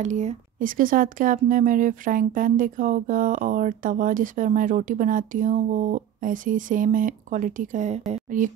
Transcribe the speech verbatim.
लिए। इसके साथ के आपने मेरे फ्राइंग पैन देखा होगा और तवा जिस पर मैं रोटी बनाती हूँ वो ऐसे ही सेम है क्वालिटी का है। ये